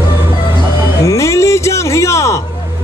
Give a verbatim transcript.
नीली जंघिया